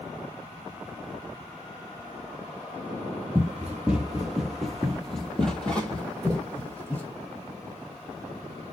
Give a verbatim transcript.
(no speech)